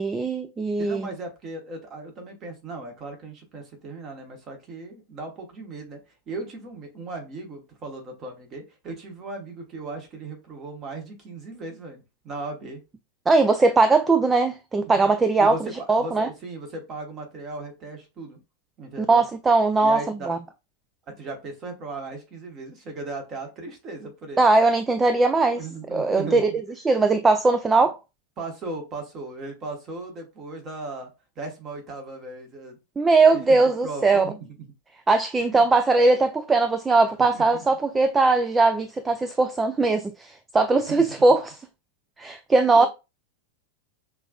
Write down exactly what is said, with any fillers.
É, não, E, mas é porque eu, eu também penso, não, é claro que a gente pensa em terminar, né? Mas só que dá um pouco de medo, né? Eu tive um, me- um amigo, tu falou da tua amiga aí, eu tive um amigo que eu acho que ele reprovou mais de quinze vezes, velho, na O A B. não, e você paga tudo, né? Tem que pagar o Uhum. E material, tudo você, de pa- novo, você, né? sim, você paga o material, reteste tudo, entendeu? Nossa, então, E aí, nossa, não dá, dá. aí tu já pensou em reprovar mais de quinze vezes, chega a dar até a tristeza por ele. Tá, eu nem tentaria mais. Eu, eu teria desistido, mas ele passou no final? Passou, passou. Ele passou depois da décima oitava vez. é, Meu de, de Deus do prova. céu. Acho que então passaram ele até por pena. Falou assim, ó, eu vou passar só porque tá, já vi que você tá se esforçando mesmo. Só pelo seu esforço. Porque, nossa,